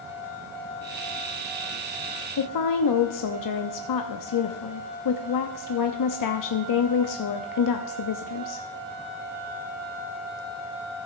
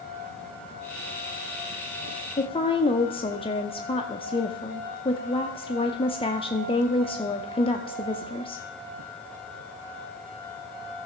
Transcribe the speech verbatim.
A fine old soldier in spotless uniform, with waxed white mustache and dangling sword, conducts the visitors.